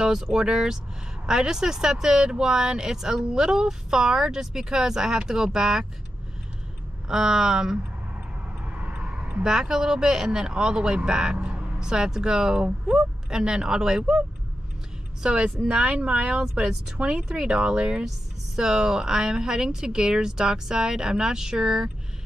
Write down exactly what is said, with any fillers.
those orders. I just accepted one. It's a little far just because I have to go back um back a little bit and then all the way back. So I have to go whoop and then all the way whoop. So it's nine miles, but it's twenty-three dollars. So I'm heading to Gators Dockside. I'm not sure